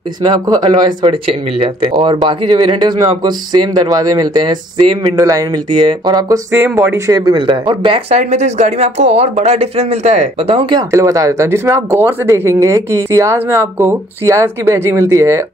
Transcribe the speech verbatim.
इसमें आपको अलॉयज थोड़े चेंज मिल जाते हैं। और बाकी जो वेरिएंट है उसमें आपको सेम दरवाजे मिलते हैं, सेम विंडो लाइन मिलती है और आपको सेम बॉडी शेप भी मिलता है। और बैक साइड में तो इस गाड़ी में आपको और बड़ा डिफरेंस मिलता है, बताऊं क्या? चलो बता देता हूँ। जिसमें आप गौर से देखेंगे कि सियाज में आपको सियाज की बैजिंग मिलती है